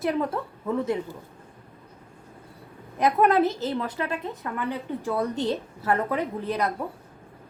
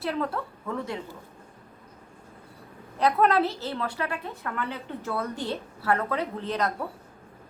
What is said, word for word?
চামচের মতো হলুদের গুঁড়ো। এখন আমি এই মশলাটাকে সামান্য একটু জল দিয়ে ভালো করে গুলিয়ে রাখবো।